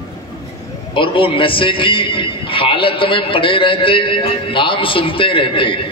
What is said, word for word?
और वो नशे की हालत में पड़े रहते, नाम सुनते रहते।